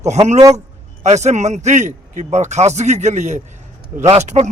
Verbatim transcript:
तो हम लोग ऐसे मंत्री की बर्खास्तगी के लिए राष्ट्रपति